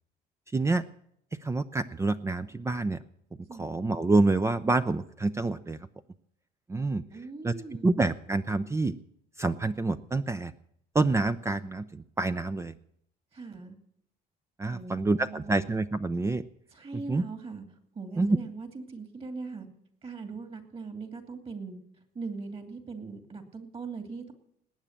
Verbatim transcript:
ทีเนี้ยไอ้คำว่าการอนุรักษ์น้ำที่บ้านเนี่ยผมขอเหมารวมเลยว่าบ้านผมทั้งจังหวัดเลยครับผมอืมอืเราจะมีรูปมแบบการทำที่สัมพันธ์กันหมดตั้งแต่ต้นน้ำกลางน้ำถึงปลายน้ำเลยค่ะอาโอ้โฮฟังดูน่าสนใจใช่ไหมครับแบบนี้ใช่อือฮึแล้วค่ะโอ้โฮงั้นแสดงอืมว่าจริงๆที่นั่นเนี่ยค่ะการอนุรักษ์น้ำนี่ก็ต้องเป็นหนึ่งในนั้นที่เป็นอันดับต้นๆเลยที่ต้อง